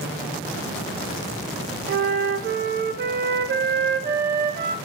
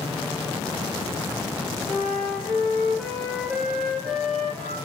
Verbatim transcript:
(no speech)